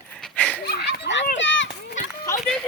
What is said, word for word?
How did